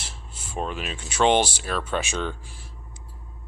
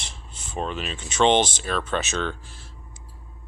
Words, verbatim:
for the new controls, air pressure,